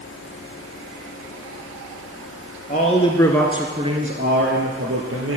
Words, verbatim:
All the Blavatsky recordings are in the public domain.